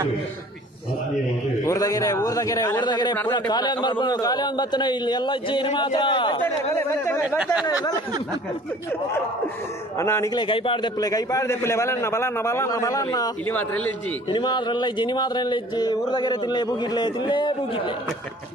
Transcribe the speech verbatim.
ಊರ್ದಾಗಿರೆ ಊರ್ದಾಗಿರೆ ಊರ್ದಾಗಿರೆ ಪೂರ ಖಾಲಿ ಒಂದು ಬರ್ತಾನೆ ಖಾಲಿ ಒಂದು ಬರ್ತಾನೆ ಇಲ್ಲಿ ಎಲ್ಲ ಚೀನಿ ಮಾತ್ರ ಅಣ್ಣ ನಿಕ್ಲೆ ಕೈ ಪಾಡ್ದೆ ಪ್ಲೆ ಕೈ ಪಾಡ್ದೆ ಪ್ಲೆ ಬಲನ್ನ ಬಲನ್ನ ಬಲನ್ನ ಬಲನ್ನ ಇಲ್ಲಿ ಮಾತ್ರ ಎಲ್ಲ ಇಜ್ಜಿ ಇಲ್ಲಿ ಮಾತ್ರ ಎಲ್ಲ ಇಜ್ಜಿ ಇಲ್ಲಿ ಮಾತ್ರ ಎಲ್ಲ ಇಜ್ಜಿ ಊರ್ದಾಗಿರೆ ತಿನ್ಲೆ ಬೂಗಿಡ್ಲೆ ತಿನ್ಲೆ ಬೂಗಿಡ್ಲೆ